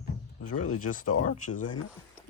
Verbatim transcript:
It's really just the arches, ain't it?